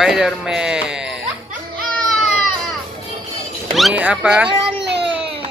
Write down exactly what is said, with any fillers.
Spider-Man. Ini apa?